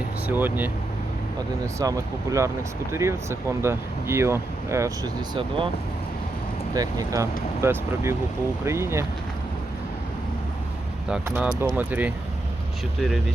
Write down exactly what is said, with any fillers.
Сьогодні один із самих популярних скутерів – це Honda Dio і шістдесят два. Техніка без пробігу по Україні. Так, на одометрі чотири